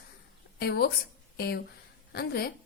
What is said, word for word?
ಎವೋಕ್ಸ್ ಏವ್ ಅಂದ್ರೆ